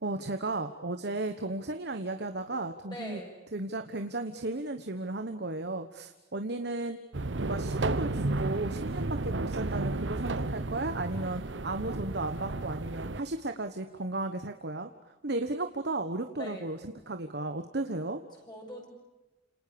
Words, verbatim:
어, 제가 어제 동생이랑 이야기하다가 동생이 네. 굉장히, 굉장히 재밌는 질문을 하는 거예요. 언니는 누가 십억을 주고 십 년밖에 못 산다면 그걸 선택할 거야? 아니면 아무 돈도 안 받고 아니면 팔십 살까지 건강하게 살 거야? 근데 이게 생각보다 어렵더라고요, 네. 선택하기가. 어떠세요? 저도